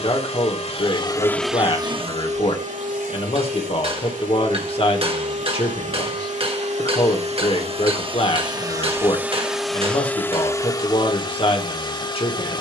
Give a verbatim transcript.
Dark hull of the brig broke a flash from her report, and a musket ball cut the water beside them with chirping noise. The dark hull of the brig broke a flash from her report, and a musket ball cut the water beside them with chirping noise.